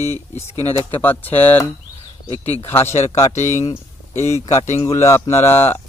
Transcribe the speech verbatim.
স্ক্রিনে দেখতে পাচ্ছেন একটি ঘাসের কাটিং। এই কাটিংগুলো আপনারা